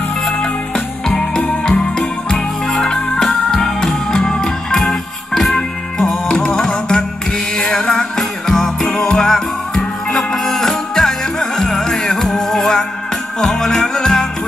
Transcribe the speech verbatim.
ลูกมือใจไม่ห่วงพอแล้ว